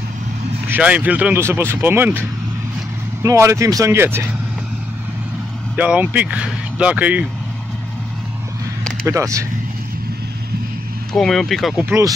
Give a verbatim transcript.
și aia infiltrându-se pe sub pământ, nu are timp să înghețe. Ia un pic, dacă e... Uitați, cum e un pic cu plus,